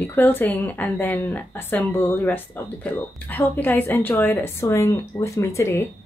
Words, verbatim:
quilting and then assemble the rest of the pillow. I hope you guys enjoyed sewing with me today.